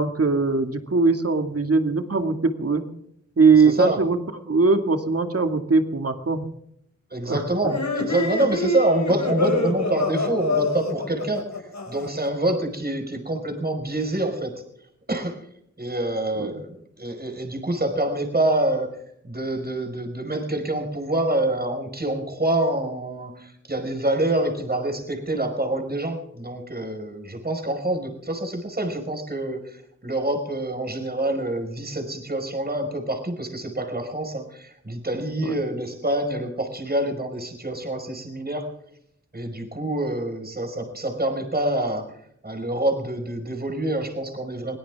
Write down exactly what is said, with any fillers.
Donc, euh, du coup, ils sont obligés de ne pas voter pour eux. C'est Et quand tu ne ça. votes pas pour eux, forcément, tu as voté pour Macron. Exactement. Exact- Non, non, mais c'est ça. On vote, on vote vraiment par défaut. On vote pas pour quelqu'un. Donc c'est un vote qui est, qui est complètement biaisé en fait. Et, euh, et, et- et du coup, ça permet pas euh, de, de- de- de mettre quelqu'un au pouvoir euh, en qui on croit, en- qui a des valeurs et qui va respecter la parole des gens. Donc euh, je pense qu'en France, de toute façon, c'est pour ça que je pense que l'Europe euh, en général euh, vit cette situation-là un peu partout, parce que c'est pas que la France, hein. L'Italie, Ouais. euh, l'Espagne, le Portugal est dans des situations assez similaires. Et du coup, euh, ça, ça, ça permet pas à, à l'Europe de, de- d'évoluer, hein. Je pense qu'on est vraiment